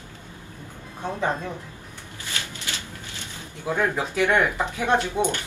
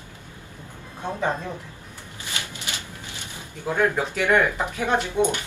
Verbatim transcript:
가운데 아니어도 돼. 이거를 몇 개를 딱 해가지고